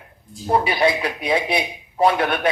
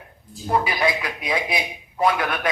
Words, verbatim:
court decide करती है कि कौन गलत है